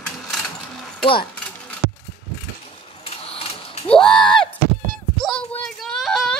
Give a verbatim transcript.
What? What is going on?